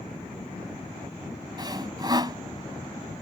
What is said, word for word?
(no speech)